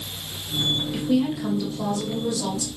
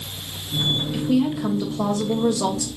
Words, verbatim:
If we had come to plausible results